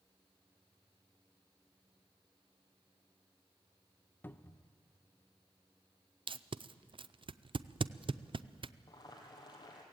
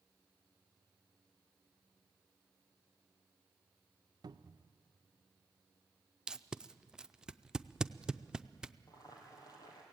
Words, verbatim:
(no speech)